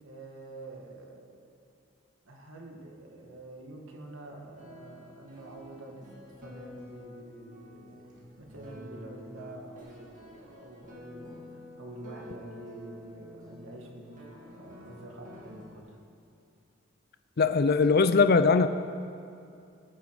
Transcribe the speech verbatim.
آه، هل آه، يمكننا آه، أن نعوض نسبة الطبيعة مثلا بالعزلة أو أو أو أو الوحدة، يعني العيش مع أصدقاء كما قلت؟ لا، ال- العزلة بعد عنها.